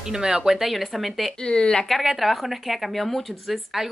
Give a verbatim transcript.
y no me he dado cuenta, y honestamente la carga de trabajo no es que haya cambiado mucho, entonces algo